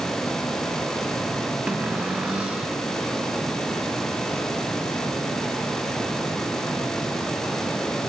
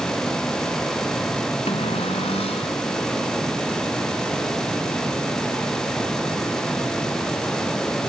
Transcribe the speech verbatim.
(no speech)